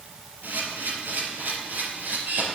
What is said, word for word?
(no speech)